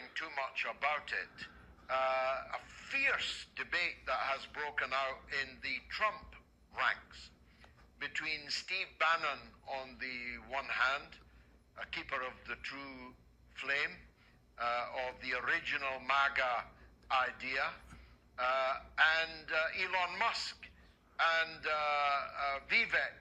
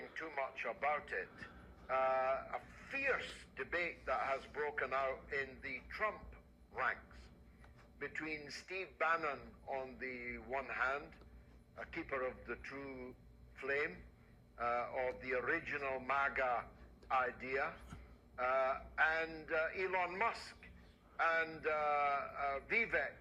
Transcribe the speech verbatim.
too much about it. Uh, a fierce debate that has broken out in the Trump ranks between Steve Bannon on the one hand, a keeper of the true flame, uh, of the original MAGA idea, uh, and uh, Elon Musk and uh, uh, Vivek